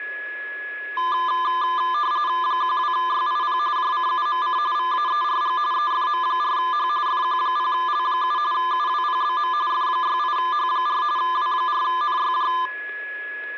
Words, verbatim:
(no speech)